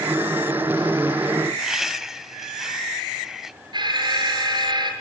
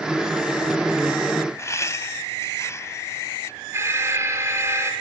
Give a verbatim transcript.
(no speech)